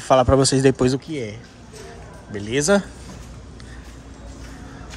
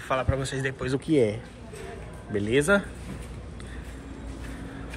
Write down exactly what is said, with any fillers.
Vou falar pra vocês depois o que é. Beleza?